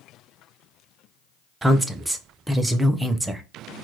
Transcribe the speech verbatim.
Constance, that is no answer.